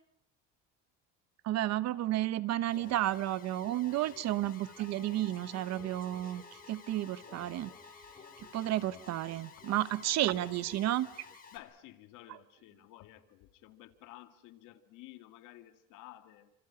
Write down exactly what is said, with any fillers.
Vabbè, ma proprio le, le banalità proprio, un dolce o una bottiglia di vino, cioè proprio che devi portare? Che potrei portare? Ma a cena dici, no? Beh, sì, di solito a cena, poi ecco, se c'è un bel pranzo in giardino, magari d'estate.